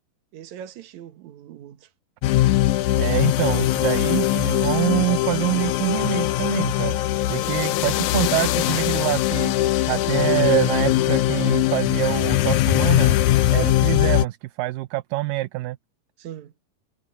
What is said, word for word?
Esse eu já assisti, o, o outro. É, então, daí vamos fazer um link com remake também, cara. Porque pode te contar que aquele lá, até na época que fazia o Top Gun, era o Chris Evans, que faz o Capitão América, né? Sim.